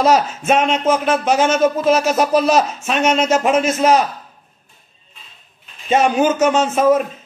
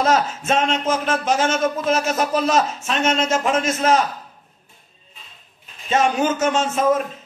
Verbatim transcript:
जा ना कोकणात बघा ना तो पुतळा कसा पडला, सांगा ना त्या फडणवीसला. त्या मूर्ख माणसावर